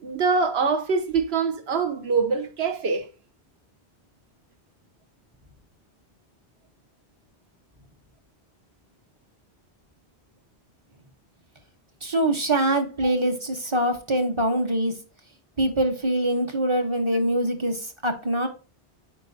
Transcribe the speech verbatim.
The office becomes a global cafe. True, shared playlists soften boundaries. People feel included when their music is acknowledged.